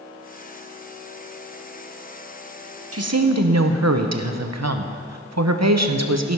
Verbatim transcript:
She seemed in no hurry to have them come, for her patience was